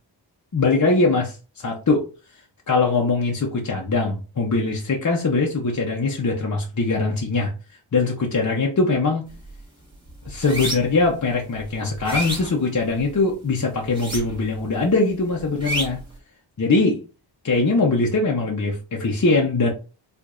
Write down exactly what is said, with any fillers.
Balik lagi ya Mas, satu, kalau ngomongin suku cadang, mobil listrik kan sebenarnya suku cadangnya sudah termasuk di garansinya. Dan suku cadangnya itu memang sebenarnya merek-merek yang sekarang itu suku cadangnya itu bisa pakai mobil-mobil yang udah ada gitu Mas sebenarnya. Jadi kayaknya mobil listrik memang lebih efisien dan